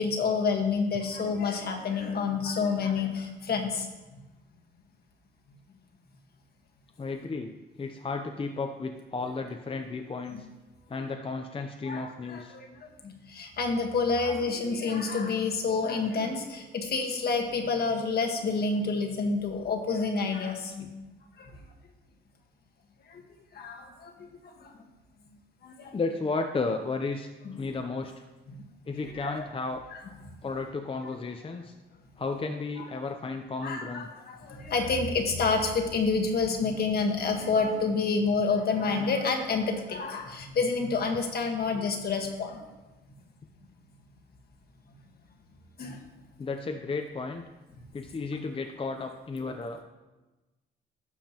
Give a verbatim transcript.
It's overwhelming. There's so much happening on so many fronts. I agree. It's hard to keep up with all the different viewpoints and the constant stream of news. And the polarization seems to be so intense. It feels like people are less willing to listen to opposing ideas. That's what uh, worries me the most. If we can't have productive conversations, how can we ever find common ground? I think it starts with individuals making an effort to be more open minded and empathetic, listening to understand, not just to respond. That's a great point. It's easy to get caught up in your uh,